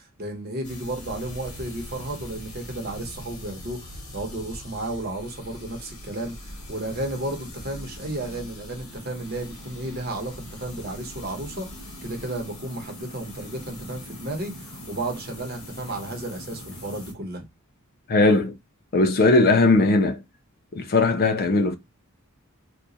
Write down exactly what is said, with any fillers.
لان ايه بيجي برضه عليهم وقت بيفرهدوا، لان كده كده العريس صحابه بياخدوه يقعدوا يرقصوا معاه، والعروسه برضه نفس الكلام. والاغاني برضه انت فاهم مش اي اغاني، الاغاني انت فاهم اللي هي بتكون ايه لها علاقه انت فاهم بالعريس والعروسه، كده كده بكون محددها ومترجتها انت فاهم في دماغي، وبقعد اشغلها انت فاهم على هذا الاساس والحوارات دي كلها. حلو. طب السؤال الأهم هنا، الفرح ده هتعمله